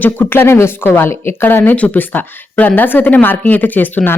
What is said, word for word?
కుట్లనే వేసుకోవాలి ఎక్కడ అనేది చూపిస్తా. ఇప్పుడు అందాజుగా అయితే నేను మార్కింగ్ అయితే చేస్తున్నాను.